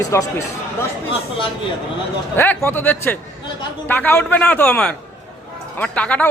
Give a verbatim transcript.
দশ পিস কত দিচ্ছে? টাকা উঠবে না তো আমার আমার টাকাটা